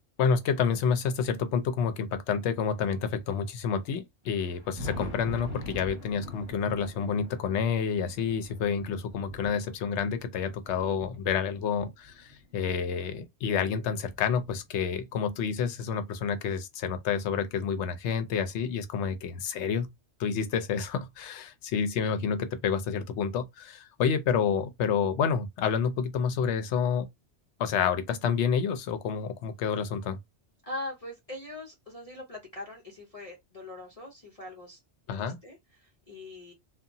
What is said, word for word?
Bueno, es que también se me hace hasta cierto punto como que impactante cómo también te afectó muchísimo a ti y, pues, sí se comprende, ¿no? Porque ya ve tenías como que una relación bonita con ella y así, y sí fue incluso como que una decepción grande que te haya tocado ver algo, eh, y de alguien tan cercano, pues, que, como tú dices, es una persona que se nota de sobra que es muy buena gente y así, y es como de que, ¿en serio? ¿Tú hiciste eso? Sí, sí me imagino que te pegó hasta cierto punto. Oye, pero pero bueno, hablando un poquito más sobre eso, o sea, ¿ahorita están bien ellos o cómo cómo quedó el asunto? Ah, pues ellos, o sea, sí lo platicaron y sí fue doloroso, sí fue algo s Ajá. triste, y